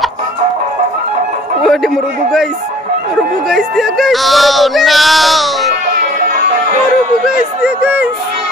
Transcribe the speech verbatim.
Wah, dia merubuh guys. Merubuh guys dia guys. Oh no. Merubuh guys dia guys.